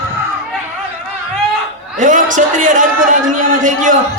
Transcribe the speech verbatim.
એવો ક્ષત્રિય રાજપૂત આ દુનિયામાં થઈ ગયો.